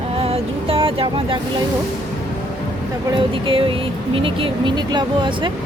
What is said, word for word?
জুতা জামা যাগুলোই হোক। তারপরে ওদিকে ওই মিনি কি মিনি ক্লাবও আছে।